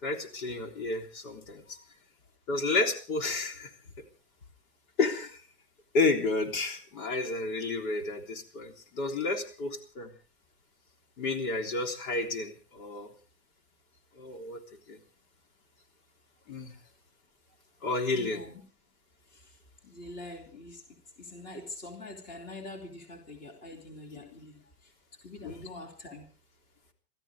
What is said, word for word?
Try to clean your ear sometimes. There's less post. Hey God, my eyes are really red at this point. Does less posting mean you are just hiding or or what again? Or healing? No, it's a lie. It's, it's, it's a night. Sometimes it can neither be the fact that you're hiding or you're healing. It could be that you don't have time.